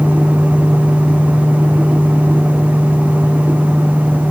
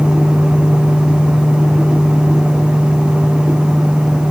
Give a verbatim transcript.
(no speech)